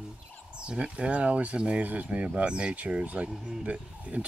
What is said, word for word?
That always amazes me about nature is like mm-hmm. the